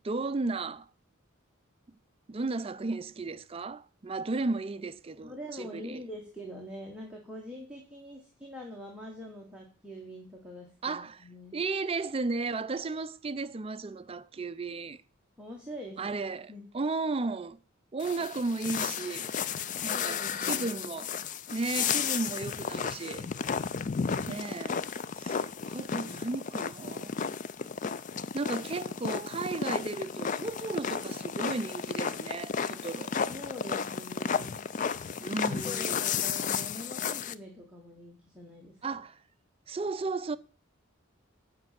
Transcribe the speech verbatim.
どんな、どんな作品好きですか？まあ、どれもいいですけど、どれジもいいんブリ。ですけどね、なんか個人的に好きなのは魔女の宅急便とかが好きであ、すね。いいですね。私も好きです。魔女の宅急便。面白いですあよれ、ね。うん。音楽もいいし、なんか気分も、ね、気分も良くなるし、ね。あと何かな。なんか結構海外出ると、トトロとかすごい人気ですね。トトロ。そうですね。うトトロとん。か、もののけ姫とかも人気じゃないですか。あ、そうそうそう。